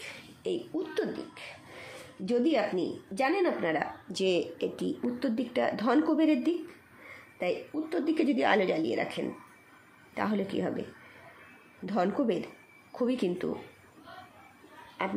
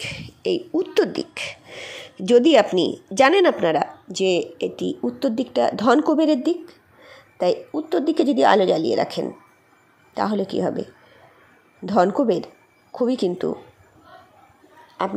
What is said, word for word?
এই উত্তর দিক যদি আপনি জানেন আপনারা যে এটি উত্তর দিকটা ধন কুবেরের দিক, তাই উত্তর দিকে যদি আলো জ্বালিয়ে রাখেন তাহলে কি হবে, ধন কুবের খুবই কিন্তু